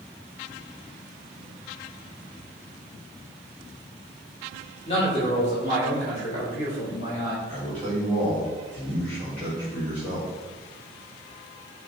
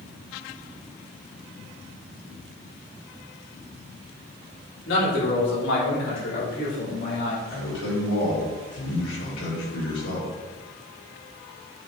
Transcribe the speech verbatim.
None of the girls of my own country are beautiful in my eye. I will tell you all, and you shall judge for yourself.